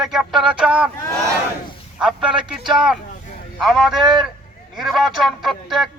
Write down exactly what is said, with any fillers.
কি আপনারা চান? আপনারা কি চান আমাদের নির্বাচন প্রত্যেক